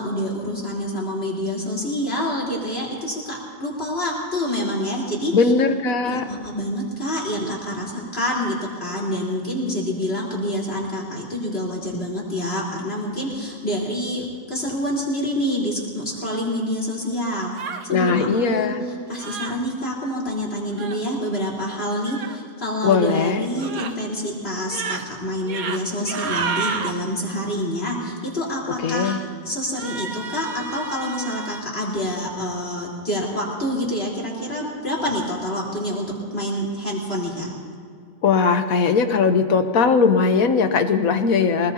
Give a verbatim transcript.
udah urusannya sama media sosial gitu ya, itu suka lupa waktu memang ya. Jadi Bener, nggak Kak. apa-apa banget Kak yang Kakak rasakan gitu kan. Dan mungkin bisa dibilang kebiasaan Kakak itu juga wajar banget ya. Karena mungkin dari keseruan sendiri nih di scrolling media sosial. Nah, Sebelum aku iya. kasih saran nih Kak, aku mau tanya-tanya dulu ya beberapa hal nih. Kalau Boleh. dari intensitas Kakak main media sosial nih dalam seharinya, itu Oke. apakah sesering itu Kak? Atau kalau misalnya Kakak ada eh, jarak waktu gitu ya, kira-kira berapa nih total waktunya untuk main handphone nih Kak? Wah, kayaknya kalau di total lumayan ya Kak jumlahnya ya.